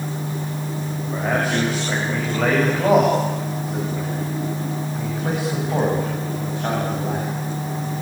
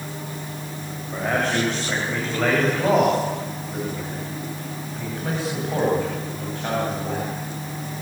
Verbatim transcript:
Perhaps you expect me to lay the cloth. He placed the portrait on the child's lap.